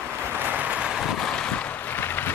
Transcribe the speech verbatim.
(no speech)